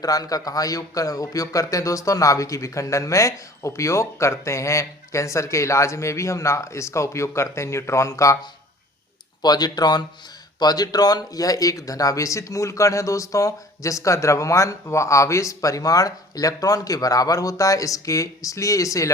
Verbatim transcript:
Neutron का कहाँ उपयोग करते हैं दोस्तों? नाभिकीय विखंडन में उपयोग करते हैं। कैंसर के इलाज में भी हम ना इसका उपयोग करते हैं न्यूट्रॉन का। पॉजिट्रॉन पॉजिट्रॉन यह एक धनावेशित मूल कण है दोस्तों, जिसका द्रव्यमान व आवेश परिमाण इलेक्ट्रॉन के बराबर होता है। इसके इसलिए इसे